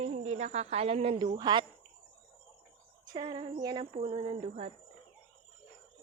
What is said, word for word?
Hindi nakakaalam ng duhat. Charam, yan ang puno ng duhat.